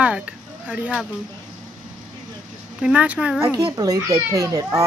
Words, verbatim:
How do you have them? They match my room. I can't believe they painted all